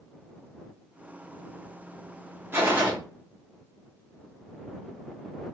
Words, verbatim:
(no speech)